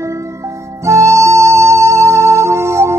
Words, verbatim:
(no speech)